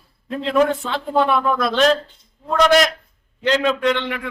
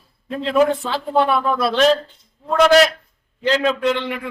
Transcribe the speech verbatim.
ನಿಮ್ಗೆ ನೋಡಿ ಸಾಧ್ಯಮಾನ ಅನ್ನೋದಾದ್ರೆ ಕೂಡಲೇ ಕೆ ಎಂ ಎಫ್ ಡಿ